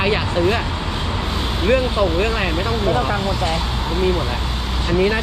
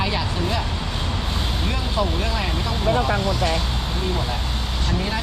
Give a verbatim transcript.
อยากซื้อเรื่องส่งเรื่องอะไรไม่ต้องห่วงไม่ต้องกังวลใจมันมีหมดแหละอันนี้นะ